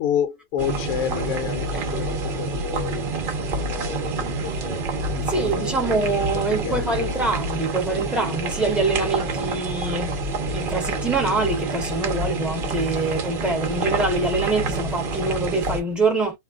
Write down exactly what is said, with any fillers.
o, o c'è magari anche... Sì, diciamo, puoi fare entrambi, puoi fare entrambi, sia gli allenamenti intrasettimanali che poi se uno vuole può anche competere. In generale gli allenamenti sono fatti in modo che fai un giorno